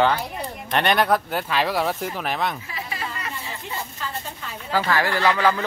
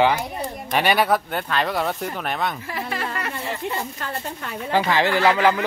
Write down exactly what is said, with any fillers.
ไหนๆนะเขาเดี๋ยวถ่ายไว้ก่อนว่าซื้อตัวไหนบ้างที่สำคัญเราต้องถ่ายไว้แล้วต้องถ่ายไว้เดี๋ยวเราเราไม่